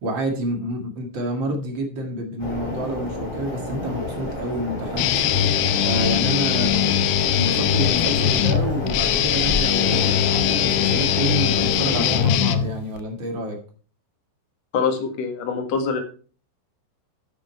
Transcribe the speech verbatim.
وعادي، م- م- انت مرضي جدا ب- بالموضوع لو مش واقعي، بس انت مبسوط قوي ومتحمس. فيعني انا اتبسطت بالمسلسل ده، وبعد كده يعني لو في مسلسلات تاني نبقى نتفرج عليها مع بعض يعني، ولا انت ايه رأيك؟ خلاص اوكي، انا منتظر